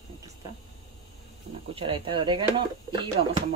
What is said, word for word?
Aquí está. Una cucharadita de orégano y vamos a